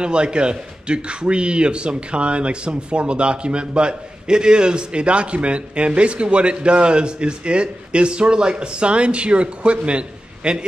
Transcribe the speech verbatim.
like a decree of some kind, like some formal document, but it is a document, and basically what it does is it is sort of like assigned to your equipment, and